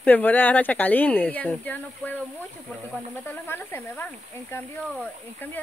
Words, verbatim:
Se pone a agarrar chacalines. Sí, ya, ya no puedo mucho porque cuando meto las manos se me van. En cambio, en cambio